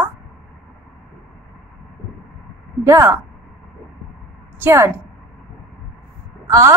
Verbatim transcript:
D. Chad. A.